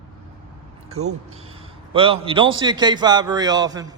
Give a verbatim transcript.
Cool. Well, you don't see a K five very often.